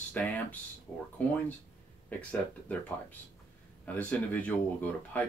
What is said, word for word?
stamps or coins, except their pipes. Now this individual will go to pipe